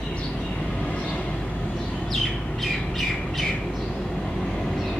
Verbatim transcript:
(no speech)